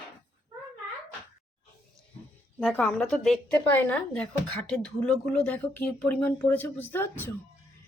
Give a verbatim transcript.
দেখো আমরা তো দেখতে পাই না, দেখো খাটে ধুলোগুলো দেখো কি পরিমাণ পড়েছে, বুঝতে পারছো?